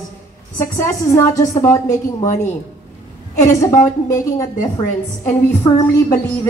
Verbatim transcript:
Success is not just about making money. It is about making a difference, and we firmly believe in